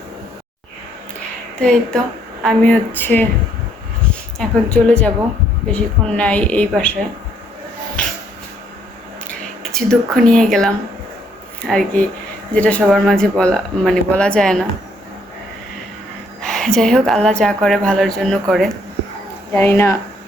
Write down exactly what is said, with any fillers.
তো এই তো আমি হচ্ছে এখন চলে যাব, বেশিক্ষণ নাই এই বাসায়। কিছু দুঃখ নিয়ে গেলাম আর কি, যেটা সবার মাঝে বলা মানে বলা যায় না। যাই হোক, আল্লাহ যা করে ভালোর জন্য করে। জানি না